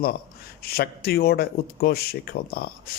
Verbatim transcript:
ശക്തിയോടെ ഉദ്ഘോഷിക്കുന്ന